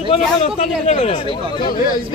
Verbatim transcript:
बोलो